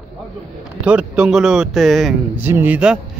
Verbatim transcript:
Tortonggolo zimnida.